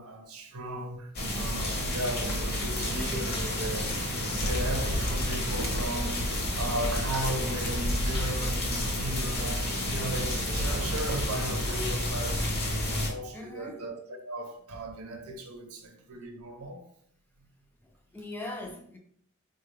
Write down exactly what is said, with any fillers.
uh, strong, uh, yeah, leaders there. They have to put people from uh, Norway, Germany, England, you know, they certain kind of rules and also that, Mm-hmm. that kind of uh, genetics, so it's like really normal. Yes.